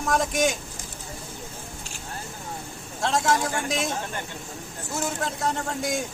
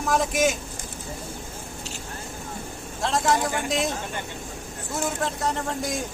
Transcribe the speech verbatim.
గ్రామాలకి తడ కానివ్వండి, సూలూరుపేట కానివ్వండి,